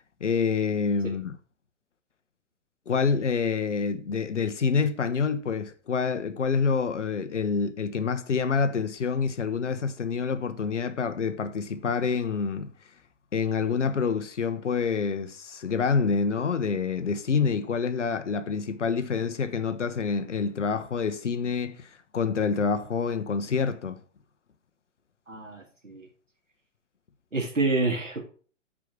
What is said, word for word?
Eh, Sí. ¿Cuál eh, de- del cine español, pues, cuál, cuál es lo, eh, el, el que más te llama la atención y si alguna vez has tenido la oportunidad de, par- de participar en, en alguna producción, pues, grande, ¿no? De, de cine y cuál es la, la principal diferencia que notas en el trabajo de cine contra el trabajo en conciertos? Ah, sí. Este,